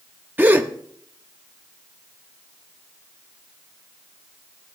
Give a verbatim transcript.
(no speech)